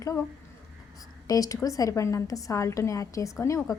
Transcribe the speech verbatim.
test को సరిపడినంత salt ని యాడ్ చేసుకొని ఒక